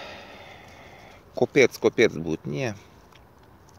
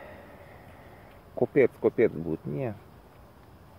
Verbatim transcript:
Купец, купец будет. Не.